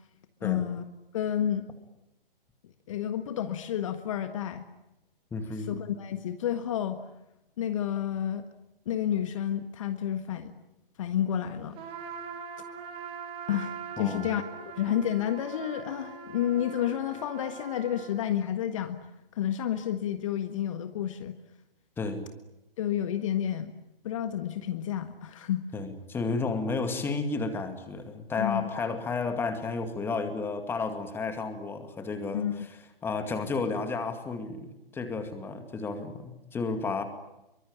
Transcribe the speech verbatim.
对。呃，跟有个不懂事的富二代嗯厮混哼。在一起，最后那个那个女生她就是反反应过来了，唉，就是这样，哦。就是很简单，但是啊，嗯你怎么说呢？放在现在这个时代，你还在讲可能上个世纪就已经有的故事，对。就有一点点不知道怎么去评价。对，就有一种没有新意的感觉。大家嗯拍了拍了半天，又回到一个霸道总裁上国和这个，嗯啊、拯救良家妇女，这个什么，这叫什么？就是把